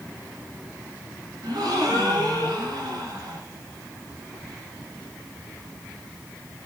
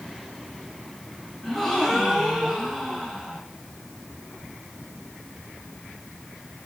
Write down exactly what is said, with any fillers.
(no speech)